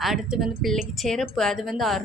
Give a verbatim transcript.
அடுத்து வந்து பிள்ளைக்கு செருப்பு, அது வந்து அறுநூறு